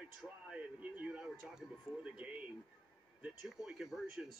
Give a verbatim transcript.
Try, and you and I were talking before the game, that two-point conversions